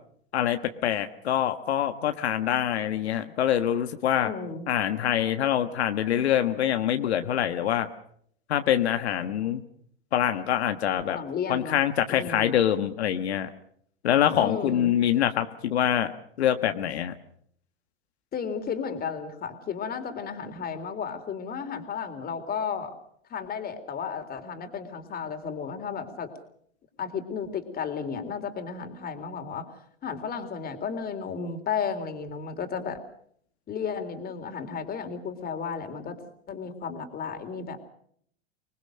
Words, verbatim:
อะไรแปลกๆก็ก็ก็ทานได้อะไรเงี้ยก็เลยรู้สึกว่าอาหารไทยถ้าเราทานไปเรื่อยๆมันก็ยังไม่เบื่อเท่าไหร่แต่ว่า ถ้าเป็นอาหารฝรั่งก็อาจจะแบบของเลี่ยค่อนเนาะข้างจะคอืมล้ายๆเดิมอะไรเงี้ยแล้วแล้วของอืม คุณมิ้นท์ล่ะครับ คิดว่าเลือกแบบไหนอ่ะจริงคิดเหมือนกันค่ะคิดว่าน่าจะเป็นอาหารไทยมากกว่าคือมินว่าอาหารฝรั่งเราก็ทานได้แหละแต่ว่าอาจจะทานได้เป็นครั้งคราวแต่สมมติว่าถ้าแบบสักอาทิตย์หนึ่งติดกันอะไรเงี้ยน่าจะเป็นอาหารไทยมากกว่าเพราะอาหารฝรั่งส่วนใหญ่ก็เนยนมแป้งอะไรอย่างงี้เนาะมันก็จะแบบเลี่ยนนิดนึงอาหารไทยก็อย่างที่คุณแฟร์ว่าแหละมันก็จะมีความหลากหลายมีแบบ